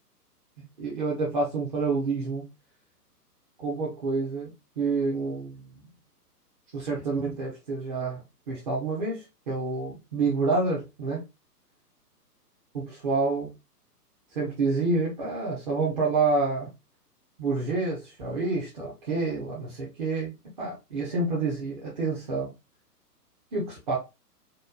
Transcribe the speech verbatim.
Eu até faço um paralelismo com uma coisa que tu certamente deves ter já visto alguma vez, que é o Big Brother, né? O pessoal sempre dizia, pá, só vão para lá burgueses, ou isto, ou aquilo, ou não sei o quê. E eu sempre dizia, atenção, e o que se passa?